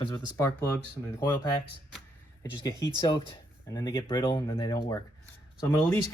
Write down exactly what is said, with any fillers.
Comes with the spark plugs, some of the coil packs. They just get heat soaked and then they get brittle and then they don't work. So I'm gonna at least